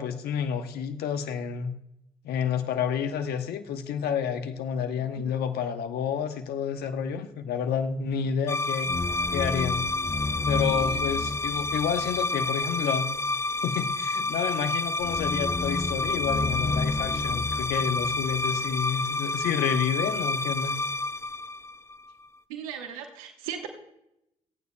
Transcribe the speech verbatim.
pues tienen ojitos en, en los parabrisas y así, pues quién sabe aquí cómo le harían. Y luego para la voz y todo ese rollo, la verdad, ni idea qué, qué harían. Pero pues igu- igual siento que, por ejemplo, no me imagino cómo sería Toy Story, igual en una live action, creo que los juguetes sí, sí reviven o qué onda. Sí, la verdad, siento